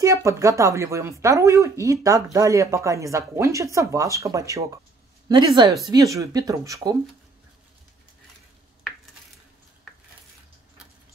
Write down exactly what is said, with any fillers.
Подготавливаем вторую и так далее, пока не закончится ваш кабачок. Нарезаю свежую петрушку.